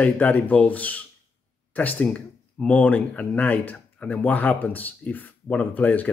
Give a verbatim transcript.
that involves testing morning and night, and then what happens if one of the players gets